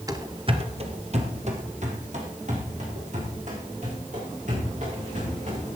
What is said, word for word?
(no speech)